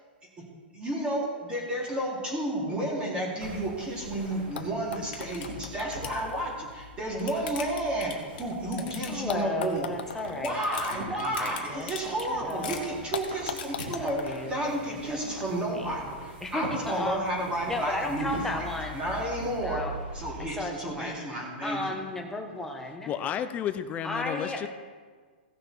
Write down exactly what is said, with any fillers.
You know, there, there's no two women that give you a kiss when you won the stage. That's why I watch it. There's one man who, who gives you an award. That's all right. Why? Why? It's horrible. You get two kisses from two women, now you get kisses from nobody. I was gonna learn how to ride. No, I don't count that one. Not anymore. No. So, it's, so that's my baby. Um, number one. Well, I agree with your grandmother. I, Let's just.